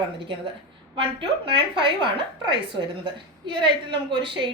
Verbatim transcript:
വന്നിരിക്കുന്നത്. One two nine five ആണ് price വരുന്നത്. ഈ ഒരു ഐറ്റത്തിൽ നമുക്ക് ഒരു ഷെയ്ഡ്